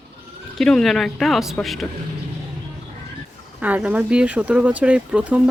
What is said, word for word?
কীরকম যেন একটা অস্পষ্ট। আর আমার বিয়ে সতেরো বছরে প্রথম